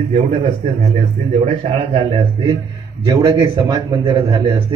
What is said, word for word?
जेवढे रस्ते झाले असतील, जेवढ्या शाळा झाल्या असतील, जेवढे काही समाज मंदिरं झाले असतील,